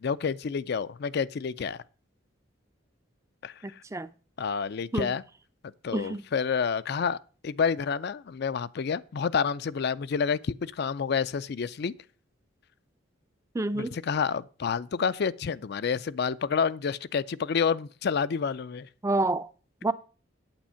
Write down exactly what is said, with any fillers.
जाओ कैंची लेके आओ, मैं कैंची लेके आया। अच्छा। आ, लेके हम्म। आया तो फिर आ, कहा एक बार इधर आना। मैं वहां पे गया, बहुत आराम से बुलाया, मुझे लगा कि कुछ काम होगा ऐसा सीरियसली। मेरे हम्म। से कहा बाल तो काफी अच्छे हैं तुम्हारे, ऐसे बाल पकड़ा और जस्ट कैंची पकड़ी और चला दी बालों में। हाँ।